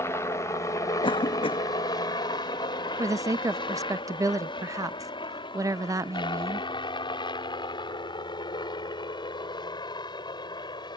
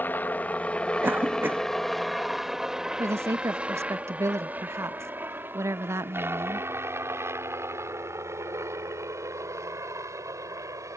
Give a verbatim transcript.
For the sake of respectability, perhaps, whatever that may mean.